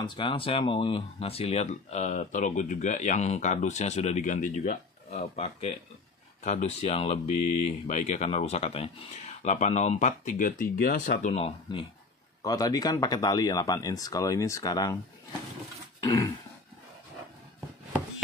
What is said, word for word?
Sekarang saya mau ngasih lihat uh, Torogo juga yang kardusnya sudah diganti juga, uh, pakai kardus yang lebih baik ya karena rusak katanya. delapan nol empat tiga tiga satu nol nih. Kalau tadi kan pakai tali ya delapan inch, kalau ini sekarang